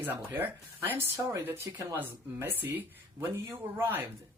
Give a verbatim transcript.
Example here, I am sorry that you can was messy when you arrived.